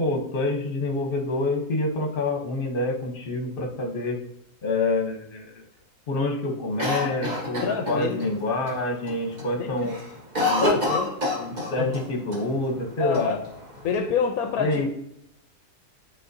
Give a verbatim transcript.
Pô, tu és desenvolvedor, eu queria trocar uma ideia contigo para saber é, por onde que eu começo, quais Tranquilo. linguagens, quais são Tranquilo. os certos que tu usa, sei lá. Eu irei perguntar E pra ti. aí,